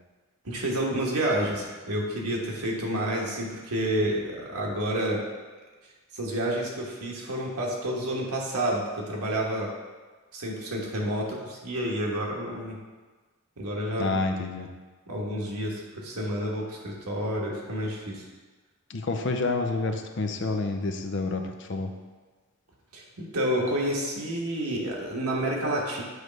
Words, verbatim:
A gente fez algumas viagens. Eu queria ter feito mais, assim, porque agora essas viagens que eu fiz foram quase todas o ano passado, porque eu trabalhava cem por cento remoto, eu conseguia ir, agora não. Agora já Ah, entendi. alguns dias por semana eu vou pro escritório, fica mais difícil. E qual foi já os lugares que tu conheceu além desses da Europa que tu falou? Então, eu conheci eh, na América Latina.